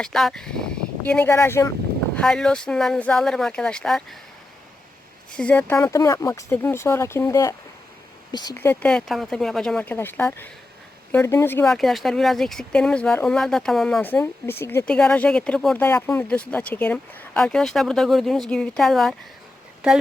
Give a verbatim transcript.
Arkadaşlar yeni garajım hayırlı olsunlarınızı alırım arkadaşlar. Size tanıtım yapmak istedim. Bir sonrakinde bisiklete tanıtım yapacağım arkadaşlar. Gördüğünüz gibi arkadaşlar biraz eksiklerimiz var. Onlar da tamamlansın. Bisikleti garaja getirip orada yapım videosu da çekerim. Arkadaşlar burada gördüğünüz gibi bir tel var.